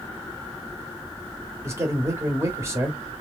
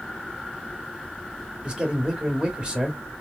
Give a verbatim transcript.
It's getting weaker and weaker, sir.